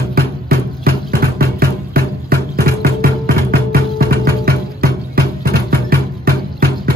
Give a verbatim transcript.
(no speech)